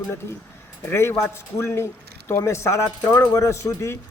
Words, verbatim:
નથી। રહી વાત સ્કૂલની, તો અમે સાડા ત્રણ વર્ષ સુધી